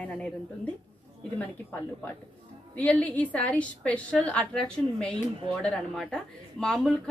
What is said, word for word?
అనేది ఉంటుంది. ఇది మనకి పళ్ళు పాటు. రియల్లీ ఈ sari special attraction main border అనమాట. మామూలు